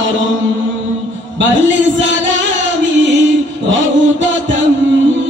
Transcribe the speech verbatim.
بل سلامي روضة